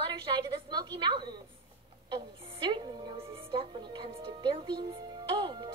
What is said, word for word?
Fluttershy to the Smoky Mountains. And he certainly knows his stuff when it comes to buildings and